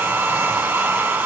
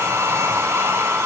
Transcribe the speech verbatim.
(no speech)